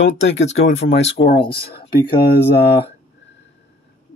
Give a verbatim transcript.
don't think it's going for my squirrels because uh,